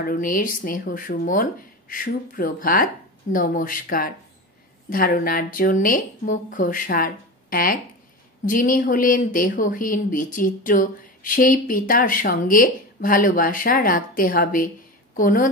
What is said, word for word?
ধারণের স্নেহ সুমন সুপ্রভাত নমস্কার। ধারণার জন্যে মুখ্য সার এক, যিনি হলেন দেহহীন বিচিত্র সেই পিতার সঙ্গে ভালোবাসা রাখতে হবে। কোনো